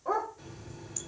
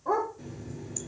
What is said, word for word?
(no speech)